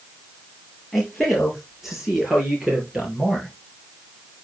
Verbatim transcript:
I fail to see how you could have done more.